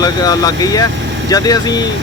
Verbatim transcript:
ਲੱਗ ਲੱਗ ਗਈ ਹੈ। ਜਦ ਅਸੀਂ